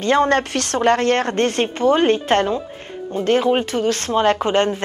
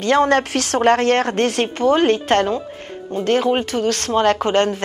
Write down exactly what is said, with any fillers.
Bien, on appuie sur l'arrière des épaules, les talons. On déroule tout doucement la colonne